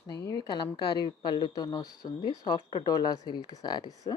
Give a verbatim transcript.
ఇవి కలంకారీ పళ్ళుతో వస్తుంది. సాఫ్ట్ డోలా సిల్క్ శారీస్.